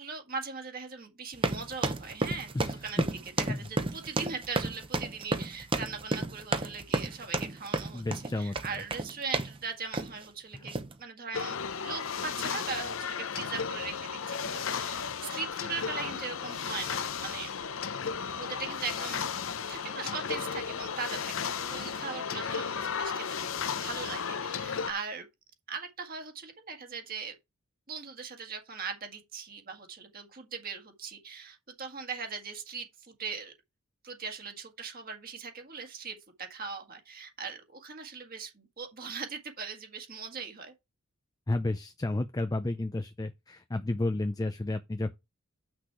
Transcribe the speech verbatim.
গুলো মাঝে, মাঝে দেখা যায় বেশি মজাও হয়। হ্যাঁ? দোকানের থেকে দেখা যায় যে প্রতিদিন একটা আসলে প্রতিদিনই রান্না-বান্না করে হচ্ছে হলো গিয়ে সবাইকে খাওয়ানো বেশ হচ্ছে। আর চমৎকার! রেস্টুরেন্টটা যেমন হয় হচ্ছে হলো গিয়ে মানে ধরেন লোক পাচ্ছে না তারা হচ্ছে হলো গিয়ে ফ্রিজার করে রেখে দিচ্ছে। কিন্তু স্ট্রিট ফুডের বেলায় কিন্তু এরকম হয় না। মানে ওদেরটা কিন্তু একদম থাকে না সতেজ থাকে এবং তাজা থাকে। তো ওই খাবারগুলো আসলে আমার কাছে বেশ খেতে ভালো লাগে। আর আরেকটা হয় হচ্ছে হলো গিয়ে দেখা যায় যে বন্ধুদের সাথে যখন আড্ডা দিচ্ছি বা হচ্ছে হলো গিয়ে ঘুরতে বের হচ্ছি, তো তখন দেখা যায় যে স্ট্রিট ফুডের প্রতি আসলে ঝোঁকটা সবার বেশি থাকে বলে স্ট্রিট ফুডটা খাওয়া হয়। আর ওখানে আসলে বেশ ব বলা যেতে পারে যে বেশ মজাই হয়। হ্যাঁ, বেশ চমৎকারভাবেই কিন্তু আসলে আপনি বললেন যে আসলে আপনি যখন